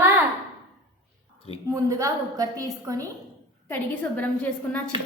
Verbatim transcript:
ముందుగా కుక్కర్ తీసుకొని కడిగి శుభ్రం చేసుకున్న